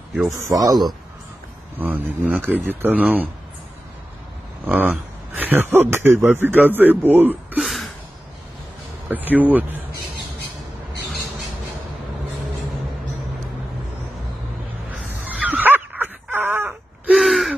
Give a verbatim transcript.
Eu falo? Ah, ninguém não acredita não. Ah, ok, vai ficar sem bolo. Aqui o outro.